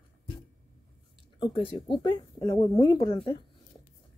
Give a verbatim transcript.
o que se ocupe. El agua es muy importante.